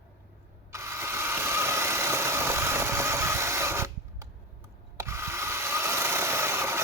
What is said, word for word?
(no speech)